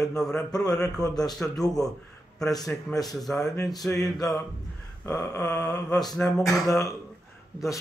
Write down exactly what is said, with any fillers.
Jedno vreme, prvo je rekao da ste dugo predsjednik mesne zajednice i da a, a, vas ne mogu da, da